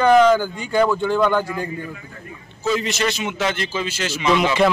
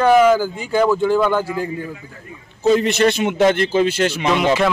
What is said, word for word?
नजदीक है वो जुड़ेवाला जिले के लिए जाएगी। कोई विशेष मुद्दा जी, कोई विशेष मांग?